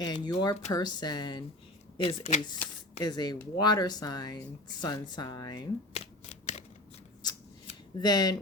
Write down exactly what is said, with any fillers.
and your person is a is a water sign, sun sign, then